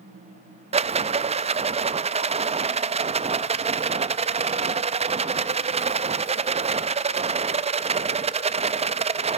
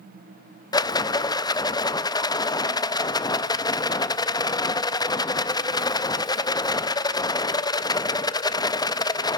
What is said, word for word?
(no speech)